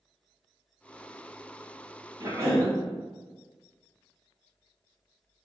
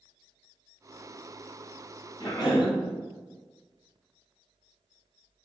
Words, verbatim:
(no speech)